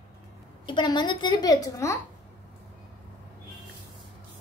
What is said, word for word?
இப்போ நம்ம வந்து திருப்பி வச்சுக்கணும்.